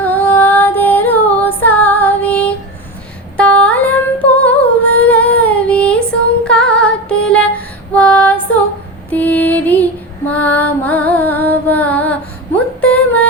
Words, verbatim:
ரோசாவே தாளம் பூவுல வீசும் காட்டுல வாசம் தேடி மாமாவா முத்தம